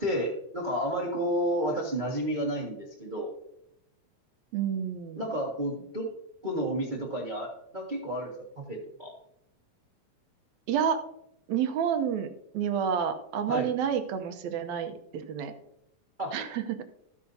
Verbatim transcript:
て、なんかあまりこう、私馴染みがないんですけど、うん。なんかこう、どこのお店とかにあ、なんか結構あるんですか、カフェといや、日本にはあか。まりはい。ないかもしれないですね。あ、